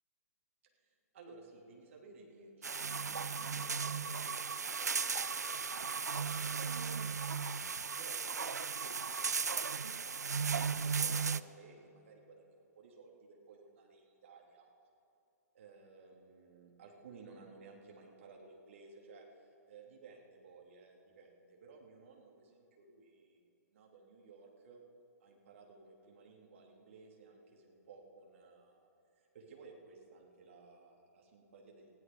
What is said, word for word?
Allora sì, devi sapere che ci sono ehm, ehm, però chiaramente ehm, io sto fuori e magari guadagno un po' di soldi per poi tornare in Italia. Ehm, alcuni non hanno neanche mai imparato l'inglese, cioè, ehm, dipende poi eh, dipende. Però mio nonno, per esempio, lui nato a New York, ha imparato come prima lingua l'inglese, anche se un po' con perché poi è questa anche la la simpatia del